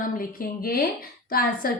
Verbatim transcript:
हम लिखेंगे तो आंसर